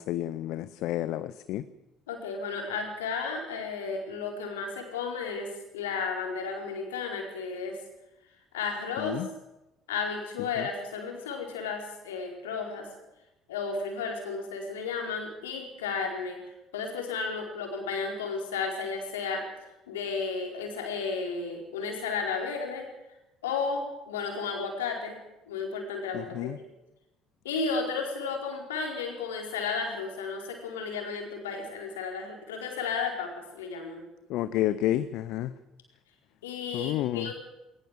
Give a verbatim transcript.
ahí en Venezuela o así? Ok, bueno, acá eh, lo que más se come es la bandera dominicana, que es arroz, Mm, ujú, habichuelas, usualmente son habichuelas eh, rojas eh, o frijoles, como ustedes le llaman, y carne. Otras personas lo, lo acompañan con salsa, ya sea de ensa- eh, una ensalada verde o, bueno, con aguacate, muy importante el aguacate. ujú. Y otros lo acompañan con ensalada rusa. No sé cómo le llaman en tu país a la ensalada rusa. Creo que ensalada de papas le llaman. Ok, ok, ajá. Y Oh.